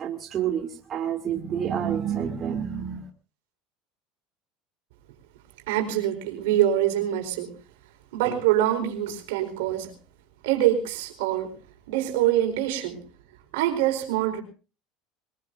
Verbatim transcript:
and stories as if they are inside them. Absolutely, V R is immersive, but prolonged use can cause headaches or disorientation. I guess modern